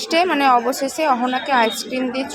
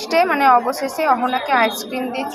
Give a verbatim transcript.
মানে অবশেষে অহনাকে আইসক্রিম দিয়ে